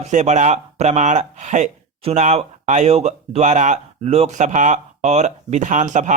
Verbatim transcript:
सबसे बड़ा प्रमाण है चुनाव आयोग द्वारा लोकसभा और विधानसभा